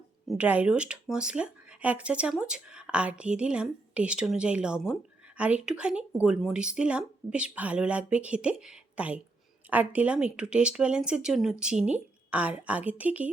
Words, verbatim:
Dry roast মশলা এক চা চামচ, আর দিয়ে দিলাম টেস্ট অনুযায়ী লবণ, আর একটুখানি গোলমরিচ দিলাম, বেশ ভালো লাগবে খেতে তাই। আর দিলাম একটু টেস্ট ব্যালেন্সের জন্য চিনি, আর আগের থেকেই